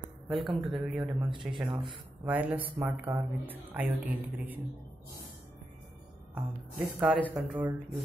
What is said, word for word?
Welcome to the video demonstration of wireless smart car with IoT integration. Um, this car is controlled using